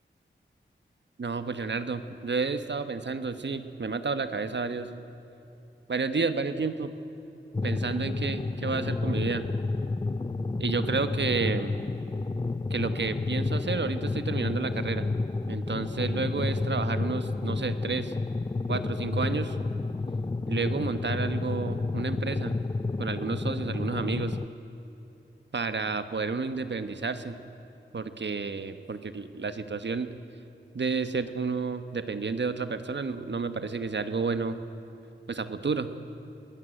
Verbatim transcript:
No, pues Leonardo, yo he estado pensando, sí, me he matado la cabeza varios, varios días, varios tiempos, pensando en qué, qué voy a hacer con mi vida. Y yo creo que, que lo que pienso hacer, ahorita estoy terminando la carrera, entonces luego es trabajar unos, no sé, tres, cuatro, cinco años, y luego montar algo, una empresa, con algunos socios, algunos amigos, para poder uno independizarse, porque, porque la situación de ser uno dependiente de otra persona no, no me parece que sea algo bueno pues a futuro.